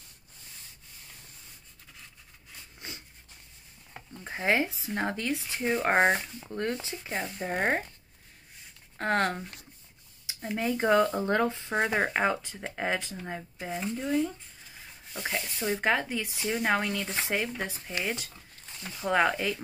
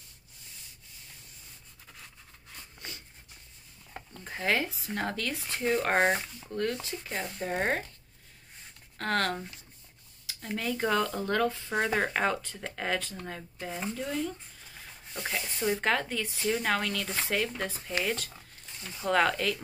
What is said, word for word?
Okay, so now these two are glued together. Um, I may go a little further out to the edge than I've been doing. Okay, so we've got these two. Now we need to save this page and pull out eight